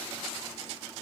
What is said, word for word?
(no speech)